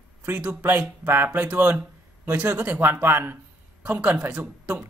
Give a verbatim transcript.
Free to Play và Play to Earn. Người chơi có thể hoàn toàn không cần phải dụng tụng